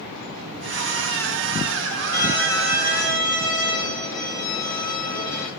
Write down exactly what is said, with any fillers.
(no speech)